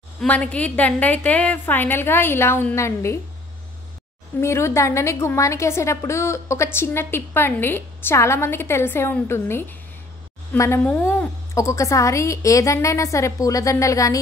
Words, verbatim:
మనకి దండ అయితే ఫైనల్గా ఇలా ఉందండి. మీరు దండని గుమ్మానికి వేసేటప్పుడు ఒక చిన్న టిప్ అండి, చాలామందికి తెలిసే ఉంటుంది. మనము ఒక్కొక్కసారి ఏ దండైనా సరే, పూల దండలు కానీ